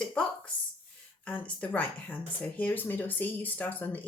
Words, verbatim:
box, and it's the right hand. So here is middle C. You start on the